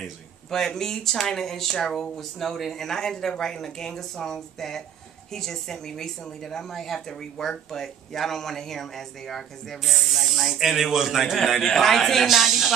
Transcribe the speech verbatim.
Amazing. But me, China, and Cheryl with Snowden, and I ended up writing a gang of songs that he just sent me recently that I might have to rework, but y'all don't want to hear them as they are because they're very like nineteen. And it was nineteen ninety-five. nineteen ninety-five.